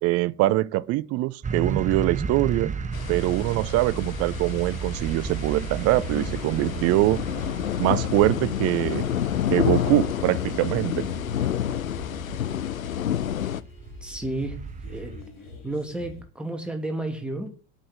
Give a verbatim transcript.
eh, par de capítulos que uno vio la historia, pero uno no sabe como tal cómo él consiguió ese poder tan rápido y se convirtió más fuerte que, que Goku prácticamente. Sí, eh, no sé cómo sea el de My Hero,